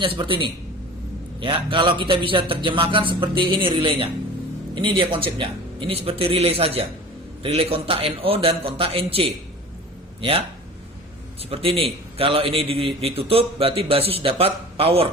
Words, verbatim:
Seperti ini. Ya, kalau kita bisa terjemahkan seperti ini relaynya. Ini dia konsepnya. Ini seperti relay saja. Relay kontak N O dan kontak N C. Ya. Seperti ini. Kalau ini ditutup berarti basis dapat power.